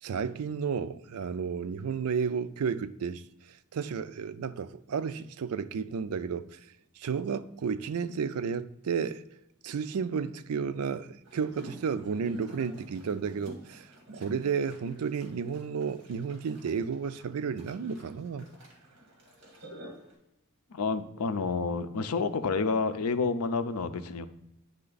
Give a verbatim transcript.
最近の、あの日本の英語教育って、確かなんかある人から聞いたんだけど、小学校いちねん生からやって通信簿につくような教科としてはごねんろくねんって聞いたんだけど、これで本当に日本の日本人って英語が喋るようになるのかな。あ、あの、まあ小学校から英語、英語を学ぶのは別に